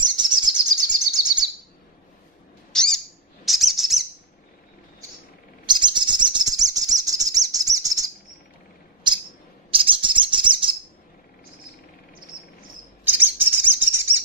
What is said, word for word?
(no speech)